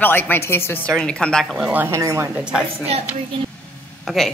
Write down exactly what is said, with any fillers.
felt like my taste was starting to come back a little. Henry wanted to test me. Okay.